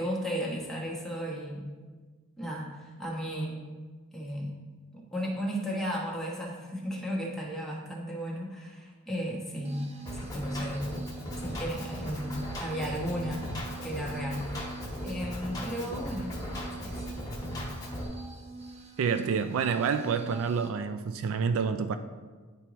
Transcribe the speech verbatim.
Me gusta idealizar eso y nada, a mí eh, una, una historia de amor de esas creo que estaría bastante bueno. Eh, si, si, no sé, si es que había alguna que era real. Eh, pero bueno. Qué divertido. Bueno, igual podés ponerlo en funcionamiento con tu pareja.